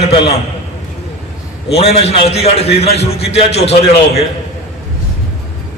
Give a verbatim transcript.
ਪਹਿਲਾਂ ਉਹਨੇ nationality card ਖਰੀਦਣਾ ਸ਼ੁਰੂ ਕੀਤਾ, ਚੌਥਾ ਦਿਹਾੜਾ ਹੋ ਗਿਆ।